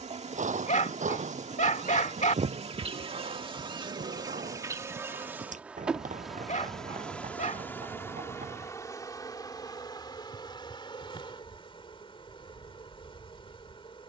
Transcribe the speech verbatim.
(no speech)